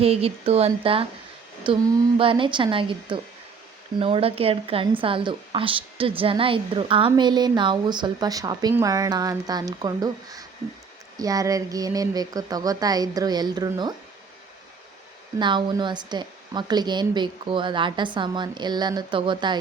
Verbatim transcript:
ಹೇಗಿತ್ತು ಅಂತ ತುಂಬಾ ಚೆನ್ನಾಗಿತ್ತು. ನೋಡೋಕ್ಕೆ ಎರಡು ಕಣ್ಣು ಸಾಲದು ಅಷ್ಟು ಜನ ಇದ್ದರು. ಆಮೇಲೆ ನಾವು ಸ್ವಲ್ಪ ಶಾಪಿಂಗ್ ಮಾಡೋಣ ಅಂತ ಅಂದ್ಕೊಂಡು ಯಾರ್ಯಾರಿಗೆ ಏನೇನು ಬೇಕೋ ತಗೋತಾ ಇದ್ದರು ಎಲ್ಲರೂ. ನಾವೂ ಅಷ್ಟೇ ಮಕ್ಕಳಿಗೆ ಏನು ಬೇಕು ಅದು ಆಟ ಸಾಮಾನು ಎಲ್ಲನೂ ತಗೋತಾ